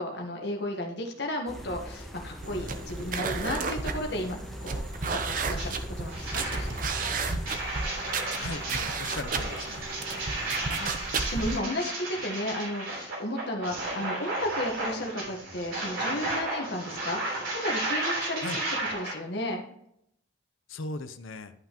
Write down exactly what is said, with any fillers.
と、あの、英語以外にできたらもっと、まあ、かっこいい自分になれるなっていうところで今、こう、おっしゃったことなんです。でも今お話聞いててね、あの思ったのは、あの音楽やってらっしゃる方って、そのじゅうななねんかんですか、かなり継続されてるってことですよね。そうですね。